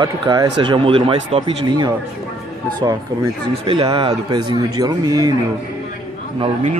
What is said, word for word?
quatro K, esse já é o modelo mais top de linha, ó. Olha só, acabamentozinho espelhado, pezinho de alumínio, no alumínio